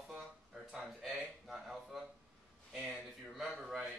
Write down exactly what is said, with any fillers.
alpha, or times A, not alpha. And if you remember right,